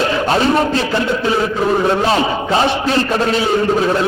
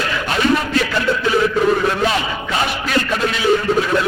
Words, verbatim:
ஐரோப்பிய கண்டத்தில் இருக்கிறவர்கள் எல்லாம் காஸ்பியன் கடலில் இருந்தவர்கள்